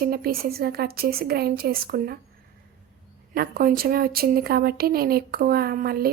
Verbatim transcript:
చిన్న పీసెస్గా కట్ చేసి గ్రైండ్ చేసుకున్నా. నాకు కొంచెమే వచ్చింది కాబట్టి నేను ఎక్కువ మళ్ళీ